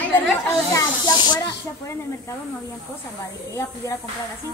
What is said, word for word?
O sea, si afuera, si afuera en el mercado no había cosas, ¿vale? Ella pudiera comprar así.